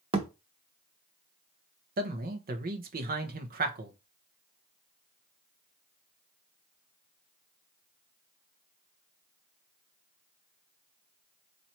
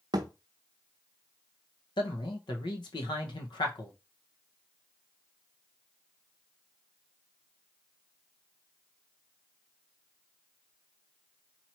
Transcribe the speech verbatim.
Suddenly, the reeds behind him crackled.